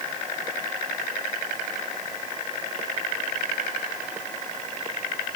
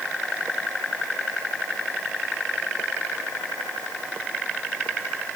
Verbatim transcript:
(no speech)